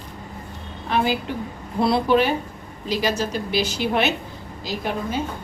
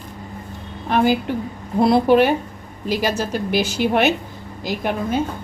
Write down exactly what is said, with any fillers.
আমি একটু ঘন করে লিকার যাতে বেশি হয় এই কারণে